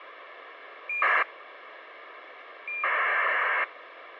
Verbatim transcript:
(no speech)